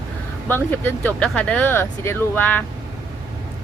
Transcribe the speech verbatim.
เบิ่งคลิปจนจบนะคะเด้อสิได้รู้ว่า